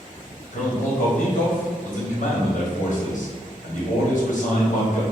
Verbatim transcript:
Colonel Polkovnikov was in command of their forces, and the orders were signed by